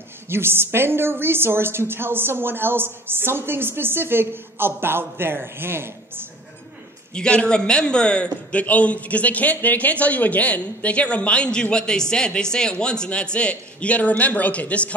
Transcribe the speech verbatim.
You spend a resource to tell someone else something specific about their hand. You got to remember the own, because they can't they can't tell you again. They can't remind you what they said. They say it once and that's it. You got to remember, okay, this